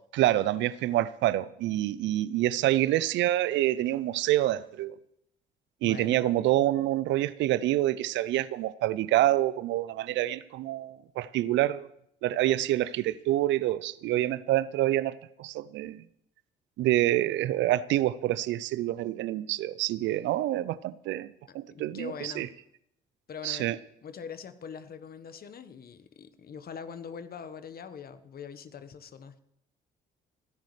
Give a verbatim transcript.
Claro, también fuimos al Faro. Y, y- y esa iglesia eh, tenía un museo dentro. Y tenía Buena. como todo un, un rollo explicativo de que se había como fabricado como de una manera bien como particular, la- había sido la arquitectura y todo eso. Y obviamente adentro había otras cosas de, de eh, antiguas, por así decirlo, en el, en el museo. Así que, no, es bastante, bastante Qué entretenido, pues sí. bueno. Pero bueno, Sí. eh, muchas gracias por las recomendaciones y, y- y ojalá cuando vuelva para allá voy a, voy a visitar esas zonas.